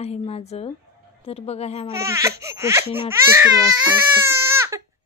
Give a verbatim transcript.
आहे माझं. तर बघा ह्या मॅडमचे कशी नाटकं सुरू असतात.